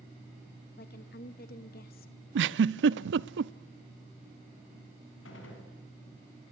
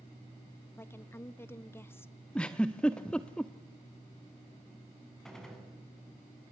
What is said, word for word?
Like an unbidden guest.